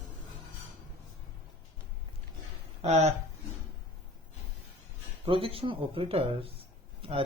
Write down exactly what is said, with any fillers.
Uh, projection operators are